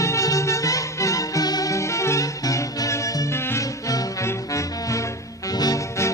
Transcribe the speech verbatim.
(no speech)